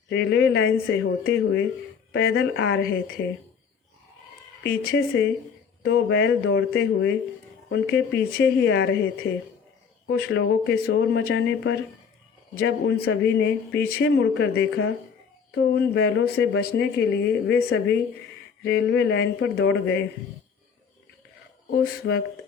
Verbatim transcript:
Railway line से होते हुए पैदल आ रहे थे। पीछे से दो बैल दौड़ते हुए उनके पीछे ही आ रहे थे। कुछ लोगों के शोर मचाने पर जब उन सभी ने पीछे मुड़कर देखा तो उन बैलों से बचने के लिए वे सभी रेलवे लाइन पर दौड़ गए। उस वक्त